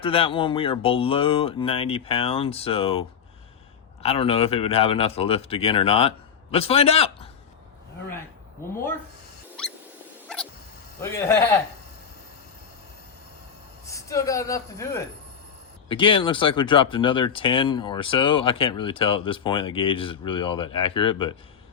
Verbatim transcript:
After that one, we are below ninety pounds, so I don't know if it would have enough to lift again or not. Let's find out. All right, one more. Look at that. Still got enough to do it. Again, looks like we dropped another ten or so. I can't really tell at this point. The gauge isn't really all that accurate, but